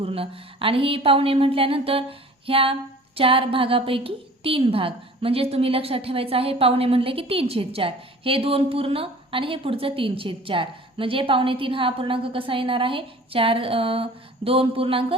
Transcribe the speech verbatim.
पूर्ण आणि ही पावणे म्हटल्यानंतर ह्या चार भागापैकी तीन भाग म्हणजे तुम्ही लक्षात ठेवायचं आहे पावणे म्हणले की तीन छेद चार हे दोन पूर्ण आणि हे पुढचं तीन छेद चार म्हणजे पावणे तीन हा पूर्णांक कसा येणार आहे चार दोन पूर्णांक